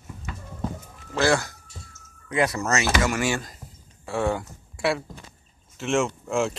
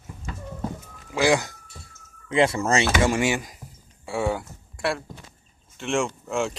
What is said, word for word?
Well, we got some rain coming in. Uh, got the little uh,